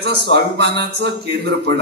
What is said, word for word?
स्वाभिमानाचं केंद्र पण